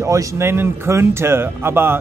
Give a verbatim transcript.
euch nennen könnte, aber